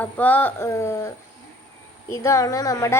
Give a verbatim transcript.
അപ്പോൾ ഇതാണ് നമ്മുടെ